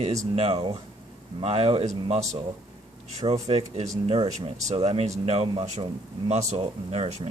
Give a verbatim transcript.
is no, myo is muscle, trophic is nourishment, so that means no muscle, muscle nourishment.